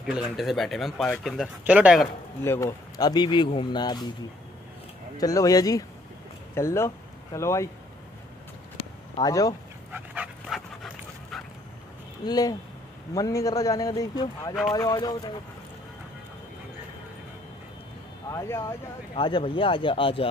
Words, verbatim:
डेढ़ घंटे से बैठे हैं हम पार्क के अंदर। चलो टाइगर देखो अभी भी घूमना है, अभी भी चल लो भैया जी, चल लो। चलो भाई आ जाओ। ले मन नहीं कर रहा जाने का, देखियो। आ जाओ आ जाओ आ जाओ आजा आजा आजा भैया आजा आजा।